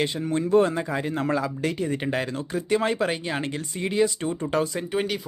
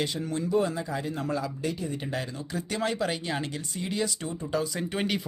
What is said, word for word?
മുൻപ് വന്ന കാര്യം നമ്മൾ അപ്ഡേറ്റ് ചെയ്തിട്ടുണ്ടായിരുന്നു. കൃത്യമായി പറയുകയാണെങ്കിൽ C D S to two thousand twenty four